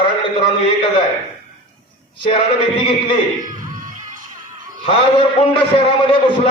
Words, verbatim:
मित्रांनो एकच आहे, शहराने भीती घेतली, हा जर कुंड शहरामध्ये घुसला